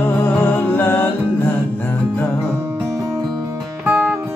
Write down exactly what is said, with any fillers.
La la la la la.